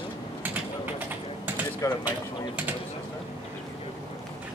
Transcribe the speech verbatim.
You just got to make sure you do it.